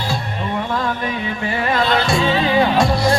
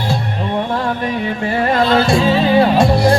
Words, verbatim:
વણાની Meldi હળવે